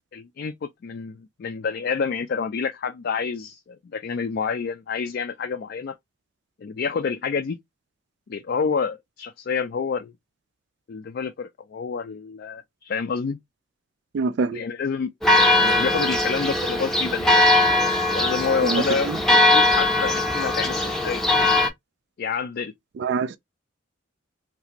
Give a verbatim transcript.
الانبوت من من بني ادم. يعني انت لما بيجي لك حد عايز برنامج معين، عايز يعمل حاجه معينه، اللي بياخد الحاجه دي بيبقى هو شخصيا هو الديفلوبر او هو ال- فاهم قصدي؟ انا فاهم. يعني لازم اللي بياخد الكلام ده اختبارات فيه بني ادم، لازم هو ياخدها يشوف حتى السكينه هتعمل ازاي، يعدل. ما عايز